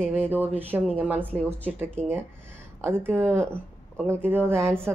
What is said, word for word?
தேவை ஏதோ ஒரு விஷயம் நீங்கள் மனசில் யோசிச்சுட்ருக்கீங்க, அதுக்கு உங்களுக்கு ஏதோ ஒரு ஆன்சர்